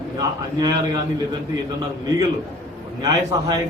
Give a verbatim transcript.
అన్యాయాలు కానీ లేదంటే ఏదన్నా లీగల్ న్యాయ సహాయం